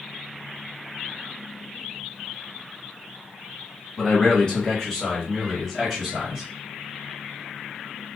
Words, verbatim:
But I rarely took exercise merely as exercise.